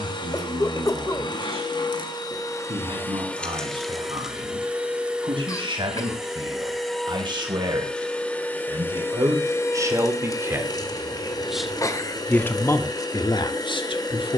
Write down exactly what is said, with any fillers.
He had no eyes to hide. Put his shadow here, I swear it, and the oath shall be kept. Yet a month elapsed before